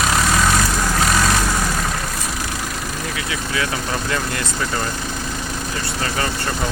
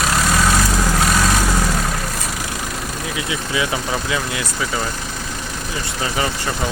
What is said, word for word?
Никаких при этом проблем не испытывает. Так что дорог еще